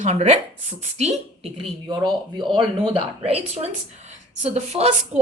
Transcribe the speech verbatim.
one hundred sixty degree. We, are all, we all know that, right, students? So the first